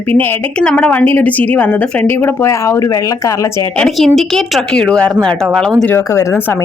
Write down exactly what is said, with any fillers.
പിന്നെ ഇടയ്ക്ക് നമ്മുടെ വണ്ടിയിൽ ഒരു ചിരി വന്നത് ഫ്രണ്ടിൽ കൂടെ പോയ ആ ഒരു വെള്ളക്കാറിലെ ചേട്ടൻ ഇടയ്ക്ക് ഇൻഡിക്കേറ്റർ ഒക്കെ ഇടുമായിരുന്നു കേട്ടോ വളവും തിരിവൊക്കെ വരുന്ന സമയത്ത്.